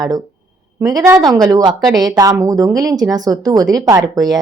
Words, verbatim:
మిగతా దొంగలు అక్కడే తాము దొంగిలించిన సొత్తు వదిలి పారిపోయారు.